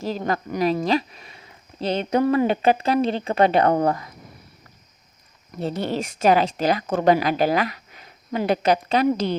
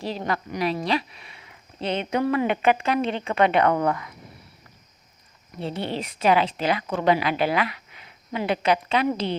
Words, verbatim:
memiliki maknanya, yaitu mendekatkan diri kepada Allah. Jadi secara istilah kurban adalah mendekatkan diri